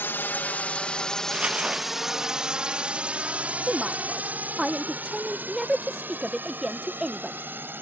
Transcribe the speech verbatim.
Oh my God, I am determined never to speak of it again to anybody.